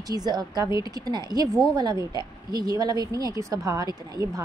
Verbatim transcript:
चीज़ का वेट कितना है, ये वो वाला वेट है, ये ये वाला वेट नहीं है कि उसका भार इतना है, ये भार